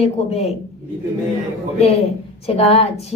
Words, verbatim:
고백. 믿음의 고백. 네, 제가 지